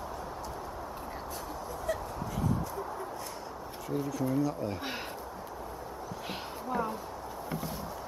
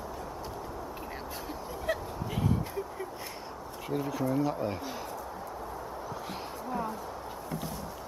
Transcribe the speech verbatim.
Should have come in that way. Wow.